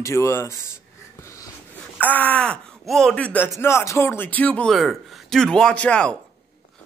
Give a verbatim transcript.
to us. Ah! Whoa, dude, that's not totally tubular. Dude, watch out.